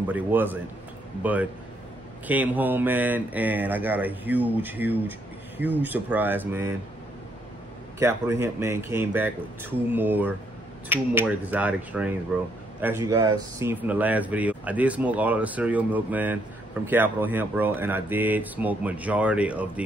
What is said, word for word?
but it wasn't. But came home, man, and I got a huge, huge, huge surprise, man. Capital Hemp, man, came back with two more, two more exotic strains, bro. As you guys seen from the last video, I did smoke all of the cereal milk, man, from Capital Hemp, bro, and I did smoke majority of the